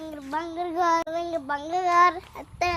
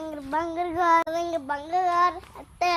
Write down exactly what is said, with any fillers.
Banggar, banggar, atte.